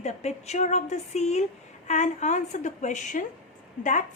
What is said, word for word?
the picture of the seal and answer the question that